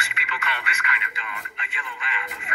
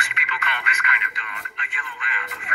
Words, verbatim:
People call this kind of dog a yellow lab.